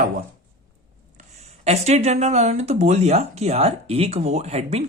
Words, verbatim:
हुआ। Estate general वालों ने तो बोल दिया कि यार एक वो हैड बीन